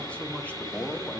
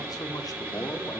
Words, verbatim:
so much the oral